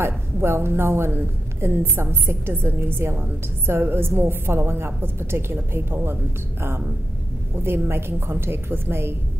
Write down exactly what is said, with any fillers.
quite well known in some sectors in New Zealand, so it was more following up with particular people and um, or them making contact with me.